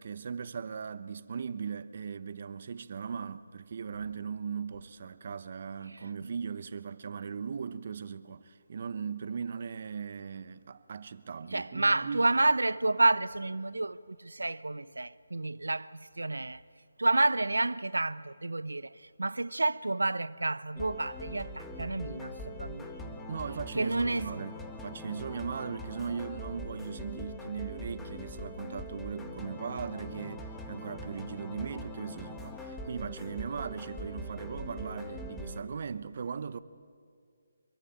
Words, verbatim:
che sempre sarà disponibile e vediamo se ci dà una mano, perché io veramente non, non posso stare a casa con mio figlio che si deve far chiamare Lulu e tutte queste cose qua. E non- per me non è a- accettabile. Cioè, ma tua madre e tuo padre sono il motivo per cui tu sei come sei, quindi la questione è, tua madre neanche tanto, devo dire, ma se c'è tuo padre a casa, tuo padre gli attacca nel No, e faccio che ne non solo è... mia madre, faccio ne solo mia madre perché sennò io non voglio sentirti nelle orecchie che sei a contatto pure con mio padre, che è ancora più rigido di me, tutte queste cose qua. Quindi faccio di mia madre, cerco di non fare proprio parlare di, di questo argomento, poi quando to-